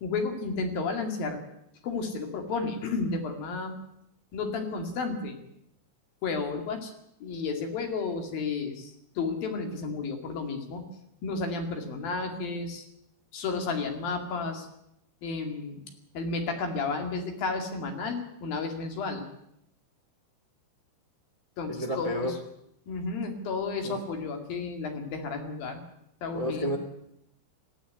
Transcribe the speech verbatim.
un juego que intentó balancear como usted lo propone, de forma no tan constante, fue Overwatch, y ese juego se, tuvo un tiempo en el que se murió por lo mismo. No salían personajes, solo salían mapas, eh, el meta cambiaba en vez de cada vez semanal, una vez mensual. Entonces todo eso, uh-huh, todo eso apoyó a que la gente dejara de jugar. No, es que no,